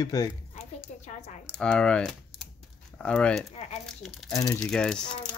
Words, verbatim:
You pick. I picked the Charizard. All right. All right. Uh, energy. Energy, guys. Uh,